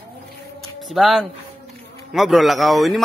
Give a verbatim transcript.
Si Bang. Ngobrol lah kau ini.